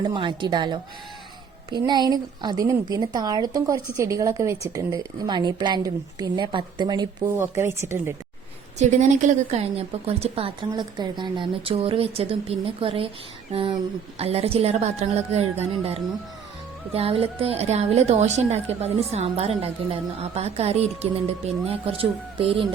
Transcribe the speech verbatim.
മാറ്റിയിടാലോ. പിന്നെ അതിന് അതിനും പിന്നെ താഴത്തും കുറച്ച് ചെടികളൊക്കെ വെച്ചിട്ടുണ്ട്, മണി പ്ലാന്റും പിന്നെ പത്ത് മണിപ്പൂവും ഒക്കെ വെച്ചിട്ടുണ്ട്. ചെടി നനയ്ക്കലൊക്കെ കഴിഞ്ഞപ്പോൾ കുറച്ച് പാത്രങ്ങളൊക്കെ കഴുകാനുണ്ടായിരുന്നു. ചോറ് വെച്ചതും പിന്നെ കുറേ അല്ലറ ചില്ലറ പാത്രങ്ങളൊക്കെ കഴുകാനുണ്ടായിരുന്നു. രാവിലത്തെ രാവിലെ ദോശ ഉണ്ടാക്കിയപ്പോൾ അതിന് സാമ്പാർ ഉണ്ടാക്കിയിട്ടുണ്ടായിരുന്നു. അപ്പോൾ ആ കറി ഇരിക്കുന്നുണ്ട്. പിന്നെ കുറച്ച് ഉപ്പേരി ഉണ്ട്.